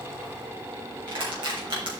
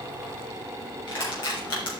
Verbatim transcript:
(no speech)